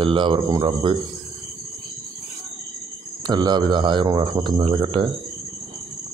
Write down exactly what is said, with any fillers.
എല്ലാവർക്കും റബ്ബ് എല്ലാവിധ ഹൈറും റഹ്മത്തും നൽകട്ടെ.